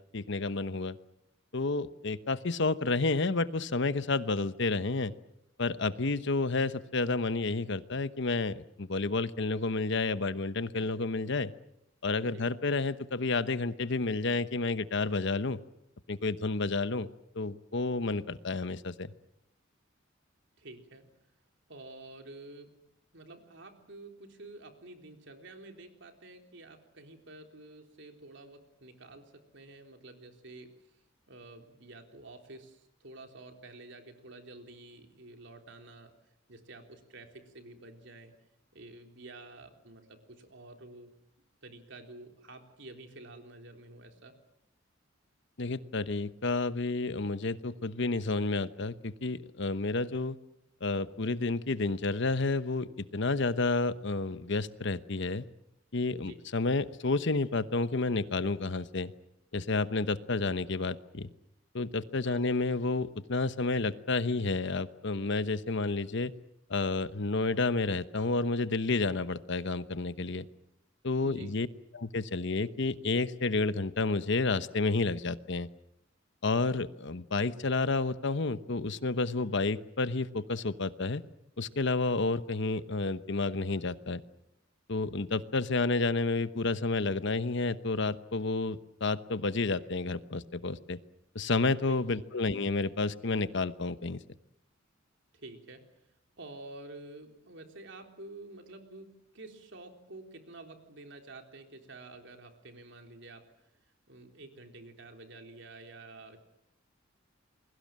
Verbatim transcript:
सीखने का मन हुआ। तो ए, काफ़ी शौक रहे हैं बट वो समय के साथ बदलते रहे हैं। पर अभी जो है सबसे ज़्यादा मन यही करता है कि मैं वॉलीबॉल खेलने को मिल जाए या बैडमिंटन खेलने को मिल जाए और अगर घर पे रहें तो कभी आधे घंटे भी मिल जाएँ कि मैं गिटार बजा लूँ, अपनी कोई धुन बजा लूँ, तो वो मन करता है हमेशा से। ठीक है। और मतलब आप कुछ अपनी दिनचर्या में देख पाते हैं कि आप कहीं पर से थोड़ा वक़्त निकाल सकते हैं? मतलब जैसे अ, या तो ऑफ़िस थोड़ा-सा और पहले जाके थोड़ा जल्दी ए, लौट आना, जिससे आप उस ट्रैफ़िक से भी बच जाएँ। ए, या मतलब कुछ और तरीका जो आपकी अभी फ़िलहाल नज़र में हो ऐसा? देखिए, तरीका भी मुझे तो खुद भी नहीं समझ में आता क्योंकि अ, मेरा जो अ, पूरे दिन की दिनचर्या है वो इतना ज़्यादा अ, व्यस्त रहती है कि उम, जी। समय सोच ही नहीं पाता हूँ कि मैं निकालूँ कहाँ से। जैसे आपने दफ़्तर जाने की बात की, तो दफ़्तर जाने में वो उतना समय लगता ही है। आप मैं जैसे मान लीजिए अ, नोएडा में रहता हूँ और मुझे दिल्ली जाना पड़ता है काम करने के लिए। तो जी। ये मान के चलिए कि एक से डेढ़ घंटा मुझे रास्ते में ही लग जाते हैं और अ, बाइक चला रहा होता हूँ, तो उसमें बस वो बाइक पर ही फ़ोकस हो पाता है, उसके अलावा और कहीं अ, दिमाग नहीं जाता है। तो दफ़्तर से आने-जाने में भी पूरा समय लगना ही है, तो रात को वो सात तो बज ही जाते हैं घर पहुँचते-पहुँचते। तो समय तो बिल्कुल। बिल्कुल नहीं है मेरे पास कि मैं निकाल पाऊँ कहीं से। ठीक है। और वैसे आप मतलब किस शौक को कितना वक़्त देना चाहते हैं कि अच्छा अगर हफ़्ते में मान लीजिए आप उम, एक घंटे गिटार बजा लिया या